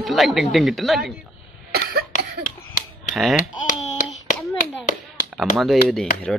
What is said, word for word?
Lightning ding it lightning. हैं? अम्मा दे। अम्मा दे ये दी।